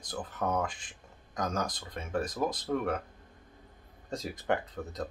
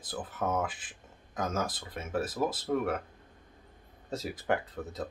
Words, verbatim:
sort of harsh and that sort of thing, but it's a lot smoother, as you expect for the